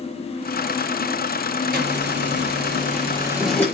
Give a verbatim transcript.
(no speech)